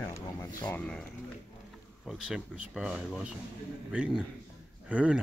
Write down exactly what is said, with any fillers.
Her, hvor man sådan uh, for eksempel spørger, ikke også, hvilken høne